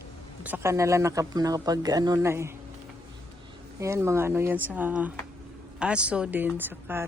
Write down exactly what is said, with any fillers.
Saka na lang nakap, nakapag ano na eh. Ayan mga ano yan sa aso din, saka